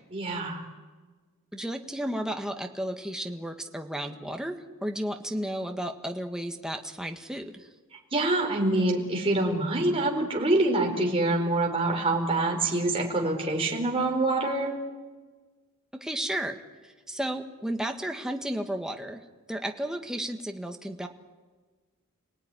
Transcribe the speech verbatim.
Yeah. Would you like to hear more about how echolocation works around water, or do you want to know about other ways bats find food? Yeah, I mean, if you don't mind, I would really like to hear more about how bats use echolocation around water. Okay, sure. So, when bats are hunting over water, their echolocation signals can bounce